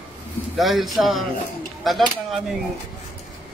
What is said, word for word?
Dahil sa tagal ng aming